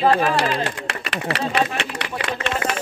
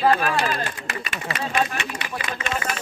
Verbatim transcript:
Terima kasih.